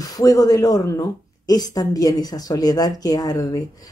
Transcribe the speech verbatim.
fuego del horno es también esa soledad que arde,